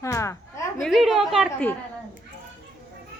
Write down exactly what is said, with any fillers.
हा मी व्हिडिओ काढते.